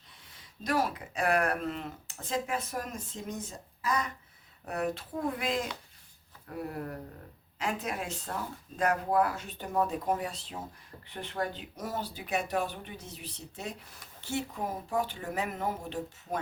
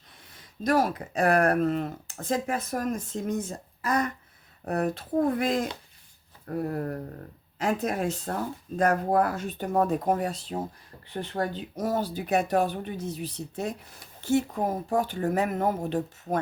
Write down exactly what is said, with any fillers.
Donc, euh, cette personne s'est mise à euh, trouver euh, intéressant d'avoir justement des conversions, que ce soit du onze, du quatorze ou du dix-huit C T, qui comportent le même nombre de points.